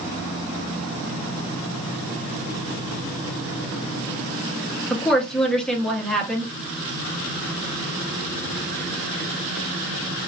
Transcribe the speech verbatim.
Of course, you understand what had happened.